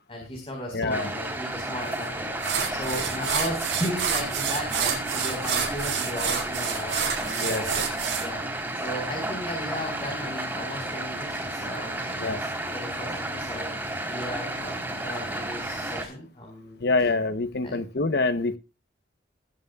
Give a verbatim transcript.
and his sound was small, Yeah. and he was not connected. So I was keep like imagine to be a computer to be a Yes. yeah. So I think that we have done uh, almost twenty minutes. Uh, Yes. thirty-four. So we are done in this session. Um, Yeah, yeah, we can conclude and we